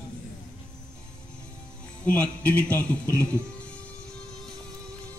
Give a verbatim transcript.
Umat diminta untuk berlutut.